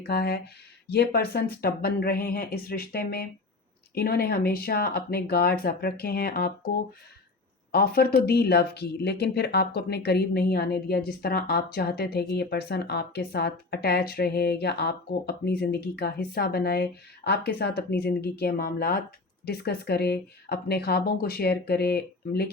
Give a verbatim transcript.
लिखा है, ये पर्सन स्टब बन रहे हैं इस रिश्ते में। इन्होंने हमेशा अपने गार्ड्स अप रखे हैं, आपको ऑफ़र तो दी लव की, लेकिन फिर आपको अपने करीब नहीं आने दिया जिस तरह आप चाहते थे कि ये पर्सन आपके साथ अटैच रहे या आपको अपनी ज़िंदगी का हिस्सा बनाए, आपके साथ अपनी ज़िंदगी के मामलात डिस्कस करे, अपने ख्वाबों को शेयर करे। लेकिन